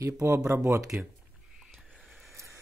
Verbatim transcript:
и по обработке.